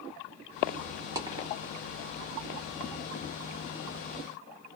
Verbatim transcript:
(no speech)